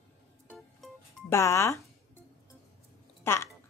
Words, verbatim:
ba tạ